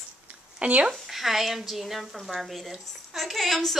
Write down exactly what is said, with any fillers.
And you? Hi, I'm Gina. I'm from Barbados. Okay, I'm so